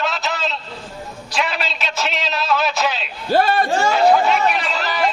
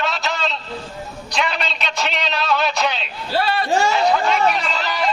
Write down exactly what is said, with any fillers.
চেয়ারম্যানকে ছিনিয়ে নেওয়া হয়েছে। সঠিক কিনা বলেন?